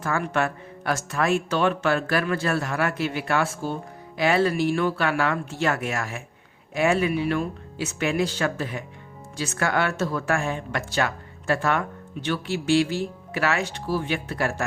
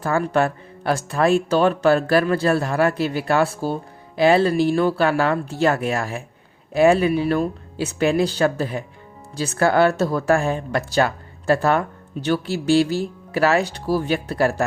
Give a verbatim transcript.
स्थान पर अस्थायी तौर पर गर्म जलधारा के विकास को एल नीनो का नाम दिया गया है। एल नीनो स्पेनिश शब्द है जिसका अर्थ होता है बच्चा तथा जो कि बेबी क्राइस्ट को व्यक्त करता है।